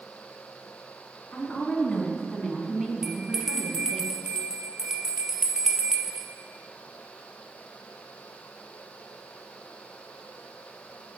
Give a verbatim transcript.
I already noticed the man who made me the fraternity mistake.